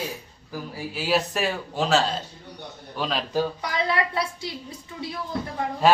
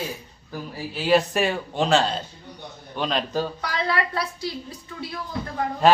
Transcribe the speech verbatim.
এই আছে ওনার ওনার তো পার্লার প্লাস স্টুডিও বলতে পারো।